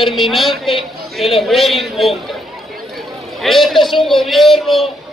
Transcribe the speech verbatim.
determinante que le juegue en contra. Este es un gobierno